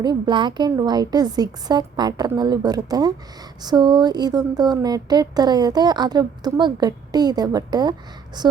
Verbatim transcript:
ನೋಡಿ black and white ಜಿಗ್ಸಾಗ್ ಪ್ಯಾಟರ್ನಲ್ಲಿ ಬರುತ್ತೆ. So ಇದೊಂದು ನೆಟ್ಟೆಡ್ ಥರ ಇರುತ್ತೆ, ಆದರೆ ತುಂಬ ಗಟ್ಟಿ ಇದೆ ಬಟ್ಟೆ. ಸೊ